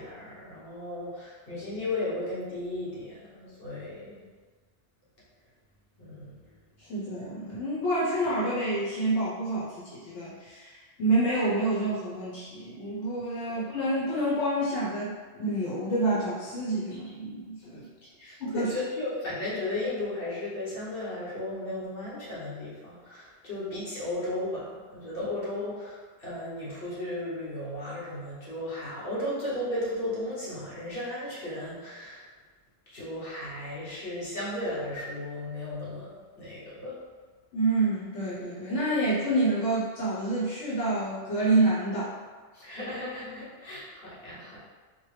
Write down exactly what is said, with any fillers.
点儿，然后女性地位也会更低一点，所以，嗯，是这样的。嗯，不管去哪儿都得先保护好自己，这个没没有没有任何问题。你不呃不能不能光想着旅游，对吧？找刺激，对吧？嗯，这个不可取。我觉得就反正觉得印度还是个相对来说没有那么安全的地方，就比起欧洲吧，我觉得欧洲，呃，你出去旅游啊什么就还好，欧洲最多被偷偷东西嘛，人身安全就还是相对来说没有那么那个的。嗯，对对对，那也祝你能够早日去到格陵兰岛。好呀，好呀。